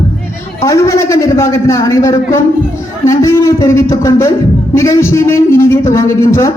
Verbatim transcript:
அலுவலக நிர்வாகத்தினர் அனைவருக்கும் நன்றியினை தெரிவித்துக் கொண்டு நிகழ்ச்சியினை இனிதே துவங்குகின்றோம்.